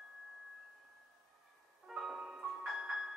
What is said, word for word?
(no speech)